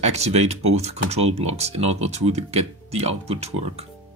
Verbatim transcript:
activate both control blocks in order to get the output to work.